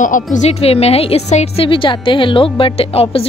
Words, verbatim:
Opposite way में है। इस साइड से भी जाते हैं लोग बट ऑपोजिट